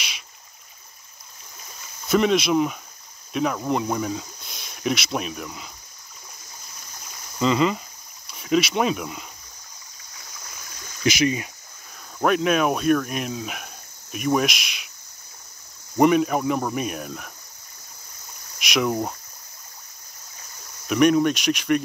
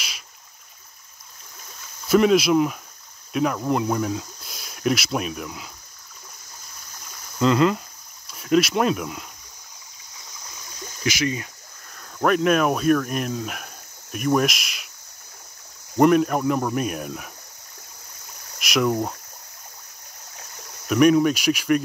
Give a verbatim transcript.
Feminism did not ruin women. It explained them. Mm-hmm. It explained them. You see, right now here in the U S, women outnumber men. So the men who make six figures